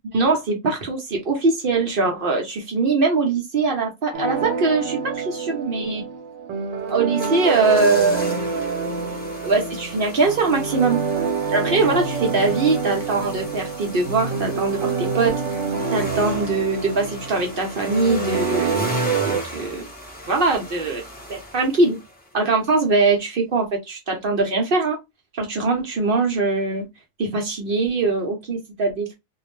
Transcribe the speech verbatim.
Non, c'est partout, c'est officiel. Genre, euh, je finis même au lycée, à la fac. À la fac, euh, je suis pas très sûre, mais au lycée, euh, ouais, c'est- tu finis à quinze heures maximum. Après, voilà, tu fais ta vie, t'as le temps de faire tes devoirs, t'as le temps de voir tes potes, t'as le temps de, de passer du temps avec ta famille, de, de- voilà, de, d'être tranquille. Alors qu'en France, ben, tu fais quoi en fait? Tu t'as le temps de rien faire, hein. Genre, tu rentres, tu manges, euh, t'es fatigué, euh, ok, si t'as des